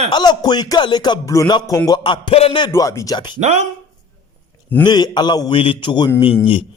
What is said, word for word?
Ala ko i k'ale ka bulonna kɔngɔ a pɛrɛnnen don a bi jaabi. Ne ye Ala wele cogo min ye